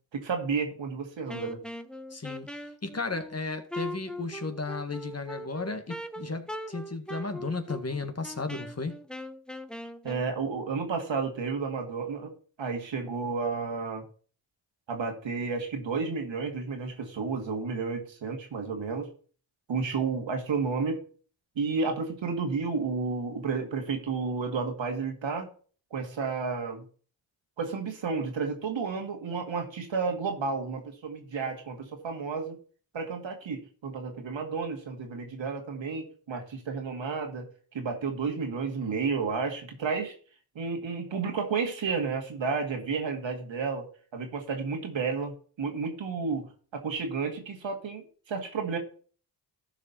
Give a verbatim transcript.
Tem que saber onde você anda, né? Sim. E, cara, é, teve o show da Lady Gaga agora e já tinha tido da Madonna também, ano passado, não foi? É, o, o ano passado teve o da Madonna, aí chegou a, a bater acho que dois milhões, dois milhões de pessoas, ou um milhão e oitocentos, mais ou menos. Foi um show astronômico. E a Prefeitura do Rio, o, o pre- prefeito Eduardo Paes, ele tá com essa, com essa ambição de trazer todo ano uma- um artista global, uma pessoa midiática, uma pessoa famosa, para cantar aqui. No passado teve Madonna, esse ano teve Lady Gaga também, uma artista renomada, que bateu dois milhões e meio, eu acho, que traz um, um público a conhecer, né, a cidade, a ver a realidade dela, a ver que é uma cidade muito bela, mu- muito aconchegante, que só tem certos problemas.